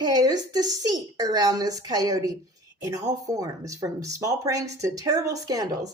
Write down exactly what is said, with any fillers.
There's deceit around this coyote in all forms, from small pranks to terrible scandals.